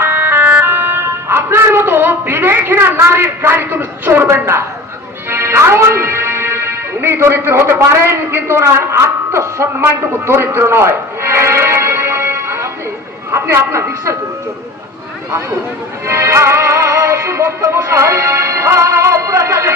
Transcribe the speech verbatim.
আপনার মতো বিবেকহীনা নারীর গাড়ি তুমি চড়বেন না, কারণ উনি দরিদ্র হতে পারেন কিন্তু ওনার আত্মসম্মানটুকু দরিদ্র নয়। আপনি আপনি আপনার রিক্সা করুন, চলুন। আসুন বক্তব্য সাহেব, আপনার কাছে